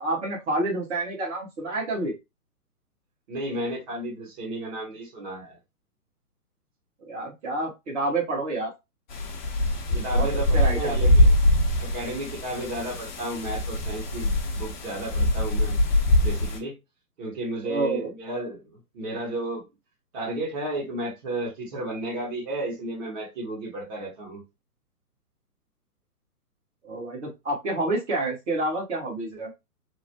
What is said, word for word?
आपने खालिद हुसैनी का नाम सुना है कभी? नहीं, मैंने खालिद हुसैनी का नाम नहीं सुना है। तो यार क्या किताबें पढ़ो यार, किताबें तो राइटर, लेकिन एकेडमिक किताबें ज़्यादा पढ़ता हूँ, मैथ और साइंस की बुक ज़्यादा पढ़ता हूँ मैं बेसिकली, क्योंकि मुझे तो मेरा मेरा जो टारगेट है एक मैथ टीचर बनने का भी है, इसलिए मैं मैथ की बुक ही पढ़ता रहता हूँ। ओ भाई, तो आपके हॉबीज क्या है? इसके अलावा क्या हॉबीज है?